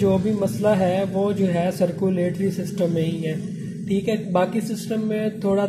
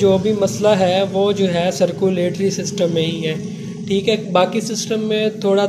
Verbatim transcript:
जो भी मसला है वो जो है सर्कुलेटरी सिस्टम में ही है, ठीक है। बाकी सिस्टम में थोड़ा